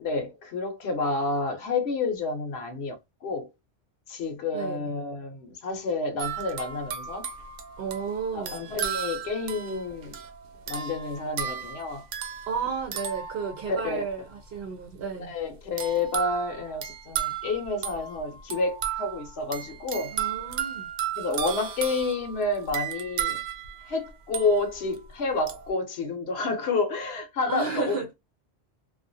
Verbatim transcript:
네, 그렇게 막 헤비 유저는 아니었고, 네. 지금 사실 남편을 만나면서, 아, 어. 남편이 게임 만드는 사람이거든요. 아, 네네. 그 네네. 개발하시는 분. 네. 네, 개발, 네, 어쨌든 게임 회사에서 이제 기획하고 있어가지고, 아, 그래서 워낙 게임을 많이 했고, 지, 해왔고, 지금도 하고, 하다, 그러니까